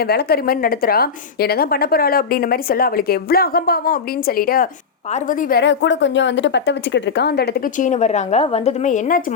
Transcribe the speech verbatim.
விளக்கறி மாதிரி நடத்துறா, என்னதான் பண்ண போறாளோ அப்படின்ற மாதிரி சொல்ல அவளுக்கு எவ்வளோ அகம்பாவம் அப்படின்னு சொல்லிட்டு பார்வதி வேற கூட கொஞ்சம் வந்துட்டு பற்ற வச்சுக்கிட்டு இருக்கான். அந்த இடத்துக்கு சீனு வர்றாங்க. வந்ததுமே என்னாச்சு